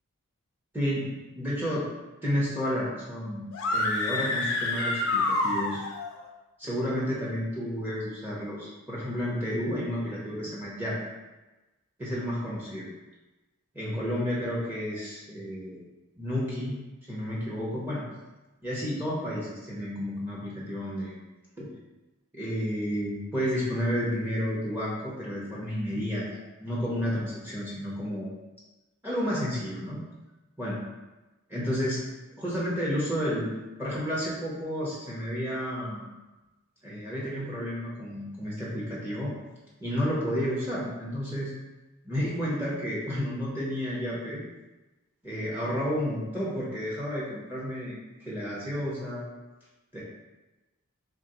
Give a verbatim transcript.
Sí, de hecho, tienes toda la razón. Eh, ahora con este tema de los aplicativos, seguramente también tú debes de usarlos. Por ejemplo, en Perú hay un aplicativo que se llama Yape, que es el más conocido. En Colombia creo que es eh, Nuki, si no me equivoco. Bueno, y así todos países tienen como que un aplicativo donde eh, puedes disponer del dinero de tu banco, pero de forma inmediata, no como una transacción, sino como algo más sencillo, ¿no? Bueno, entonces, justamente el uso del, por ejemplo, hace poco se me había, eh, había tenido un problema con, con este aplicativo y no lo podía usar. Entonces, me di cuenta que cuando no tenía Yape, eh, ahorraba un montón porque dejaba de comprarme que la gaseosa.